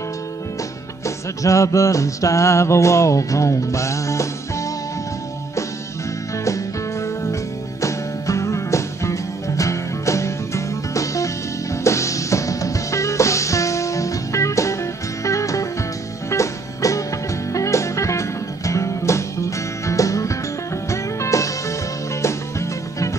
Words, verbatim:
The trouble and strive I walk on by.